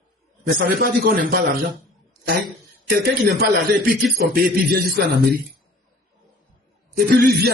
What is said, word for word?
Mais ça ne veut pas dire qu'on n'aime pas l'argent. Quelqu'un qui n'aime pas l'argent et puis quitte son pays et puis vient jusqu'à la mairie. Et puis lui vient